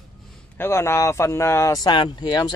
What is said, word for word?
Thế còn à, phần à, sàn thì em sẽ